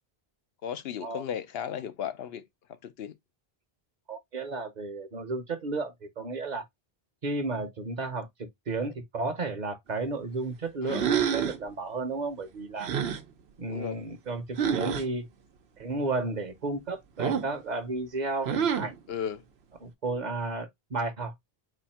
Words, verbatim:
Có sử dụng công Ồ. nghệ khá là hiệu quả trong việc học trực tuyến. Có nghĩa là về nội dung chất lượng thì có nghĩa là khi mà chúng ta học trực tuyến thì có thể là cái nội dung chất lượng nó sẽ được đảm bảo hơn, đúng không? Bởi vì là, Đúng rồi. ừm, học trực tuyến thì cái nguồn để cung cấp về các, à, video, hình ảnh, Ừm. ờ, cô à, bài học